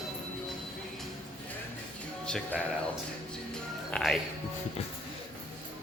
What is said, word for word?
Check that out. Hi.